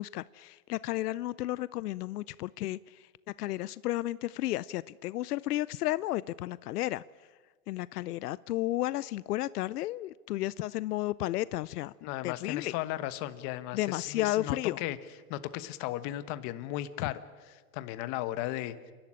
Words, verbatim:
buscar. La calera no te lo recomiendo mucho porque la calera es supremamente fría. Si a ti te gusta el frío extremo, vete para la calera. En la calera, tú a las cinco de la tarde, tú ya estás en modo paleta, o sea, No, además tienes toda terrible. la razón y además es, es- Demasiado noto frío. que, noto que se está volviendo también muy caro, también a la hora de,